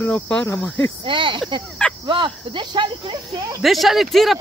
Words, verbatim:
Não para mais. É, deixa ele crescer. Deixa ele tirar.